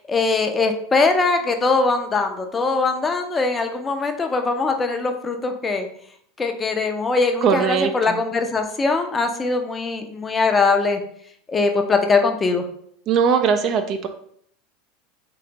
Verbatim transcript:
Eh, espera que todo va andando, todo va andando y en algún momento, pues, vamos a tener los frutos que que queremos. Oye, muchas gracias por la Correcto. conversación, ha sido muy muy agradable, eh, pues, platicar contigo. No, gracias a ti por